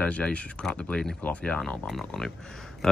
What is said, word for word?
says, yeah, you should crack the bleed nipple off. Yeah, I know, but I'm not going to.